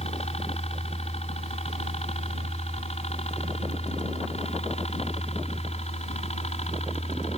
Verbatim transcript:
(no speech)